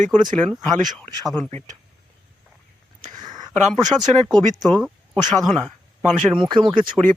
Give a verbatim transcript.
করেছিলেন হালিশহরের সাধনপীঠ। রামপ্রসাদ সেনের কবিত্ব ও সাধনা মানুষের মুখে মুখে ছড়িয়ে